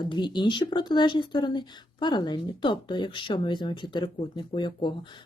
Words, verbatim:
дві інші протилежні сторони паралельні. Тобто, якщо ми візьмемо чотирикутник, у якого